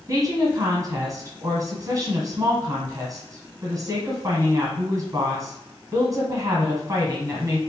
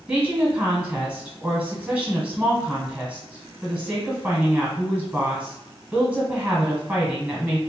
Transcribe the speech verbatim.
Staging a contest, or a succession of small contests, for the sake of finding out who is boss, builds up a habit of fighting that may